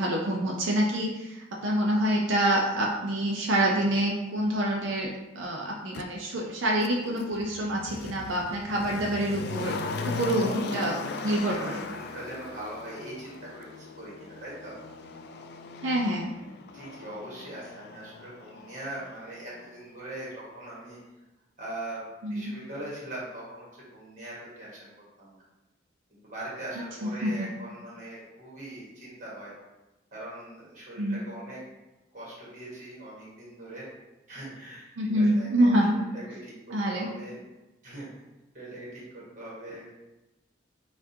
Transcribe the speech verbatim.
ভালো ঘুম হচ্ছে নাকি আপনার মনে হয় এটা আপনি সারাদিনে কোন ধরনের আ আপনি মানে শ শারীরিক কোনো পরিশ্রম আছে কিনা বা আপনার খাবার-দাবারের উপর উপরও এটা নির্ভর করে? হ্যাঁ, হ্যাঁ। হুম, ছিলাম তখন হচ্ছে ঘুম নিয়ে এত টেনশন করতাম না। কিন্তু বাড়িতে আসার আচ্ছা। পরে হুম, এখন মানে খুবই চিন্তা হয়। কারণ হুম, শরীরটাকে অনেক কষ্ট দিয়েছি অনেকদিন ধরে। হুম, ঠিক হুম, আছে? হুম। এখন শরীরটাকে ঠিক করতে আহারে! হবে। শরীরটাকে ঠিক করতে হবে।